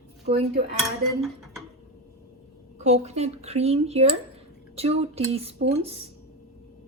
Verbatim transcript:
Going to add in coconut cream here, two teaspoons.